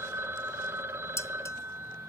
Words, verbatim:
(no speech)